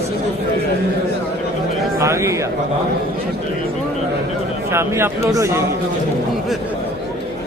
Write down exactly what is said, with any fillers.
आ गई शामी अपलोड हो जाएगी।